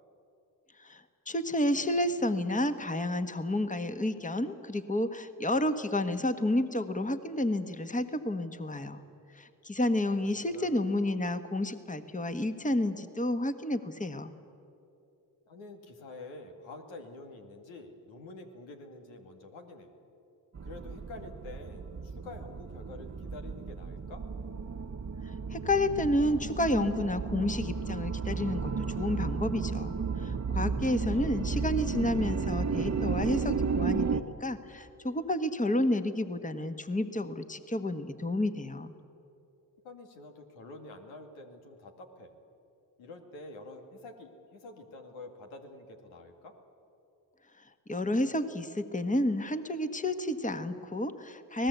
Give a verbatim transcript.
출처의 신뢰성이나 다양한 전문가의 의견, 그리고 여러 기관에서 독립적으로 확인됐는지를 살펴보면 좋아요. 기사 내용이 실제 논문이나 공식 발표와 일치하는지도 확인해 보세요. 나는 기사에 과학자 인용이 있는지 논문이 공개됐는지 먼저 확인해. 그래도 헷갈릴 땐 추가 연구 결과를 기다리는 게 나을까? 헷갈릴 때는 추가 연구나 공식 입장을 기다리는 것도 좋은 방법이죠. 과학계에서는 시간이 지나면서 데이터와 해석이 보완이 되니까 조급하게 결론 내리기보다는 중립적으로 지켜보는 게 도움이 돼요. 시간이 지나도 결론이 안 나올 때는 좀 답답해. 이럴 때 여러 해석이, 해석이 있다는 걸 받아들이는 게 더 나을까? 여러 해석이 있을 때는 한쪽에 치우치지 않고 다양한